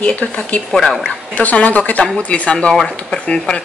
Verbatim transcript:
Y esto está aquí por ahora. Estos son los dos que estamos utilizando ahora, estos perfumes para el